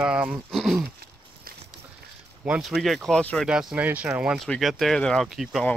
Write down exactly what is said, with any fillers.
Um, once we get close to our destination, or once we get there, then I'll keep going.